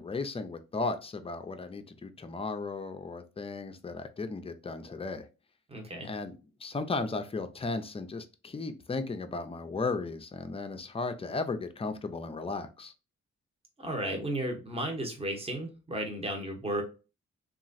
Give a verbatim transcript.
racing with thoughts about what I need to do tomorrow or things that I didn't get done today. Okay. And sometimes I feel tense and just keep thinking about my worries, and then it's hard to ever get comfortable and relax. All right. When your mind is racing, writing down your work